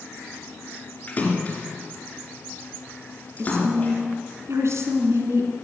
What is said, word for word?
It's okay. We're so many.